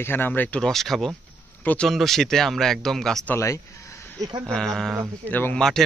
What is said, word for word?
এখানে আমরা একটু রস খাবো। প্রচন্ড শীতে আমরা একদম গাছতলায় এবং মাঠে